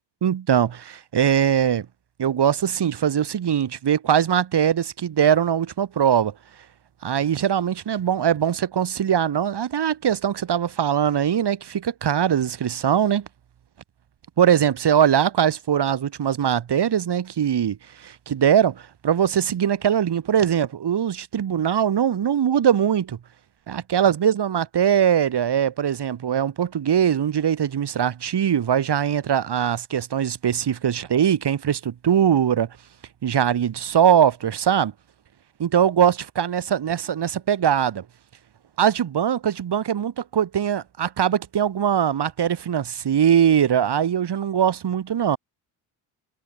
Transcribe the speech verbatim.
Então, é, eu gosto assim de fazer o seguinte, ver quais matérias que deram na última prova. Aí geralmente não é bom, é bom você conciliar, não. Até a questão que você estava falando aí, né, que fica cara as inscrição, né? Por exemplo, você olhar quais foram as últimas matérias, né, que, que deram, para você seguir naquela linha. Por exemplo, os de tribunal não, não muda muito. Aquelas mesmas matérias, é, por exemplo, é um português, um direito administrativo, aí já entra as questões específicas de T I, que é infraestrutura, engenharia de software, sabe? Então eu gosto de ficar nessa, nessa, nessa pegada. As de banco, as de banco é muita coisa, tem, acaba que tem alguma matéria financeira, aí eu já não gosto muito não.